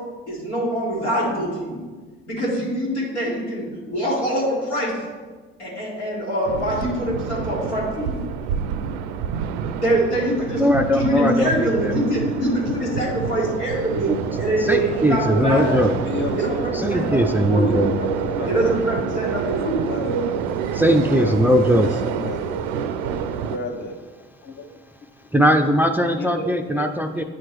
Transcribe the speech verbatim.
is no longer valuable to you because you, you think that you can walk all over Christ and, and, and uh, why he put himself up front for you. That, that you could just no, treat no, it arrogantly. You can, you can treat a sacrifice arrogantly. Sacrifice is no joke. Sacrifice ain't no joke. It doesn't represent nothing. Sacrifice is no joke. Can I, is it my turn to talk yet? Can I talk yet?